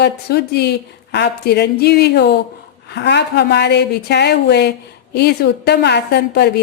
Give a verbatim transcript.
अच्युत जी, आप चिरंजीवी हो। आप हमारे बिछाए हुए इस उत्तम आसन पर